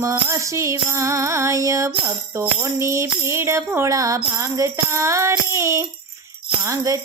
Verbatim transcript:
નમઃ શિવાય ભક્તોની ભીડ ભોળા ભાંગતા રે ભાંગ